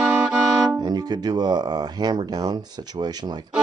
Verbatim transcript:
And you could do a, a hammer down situation like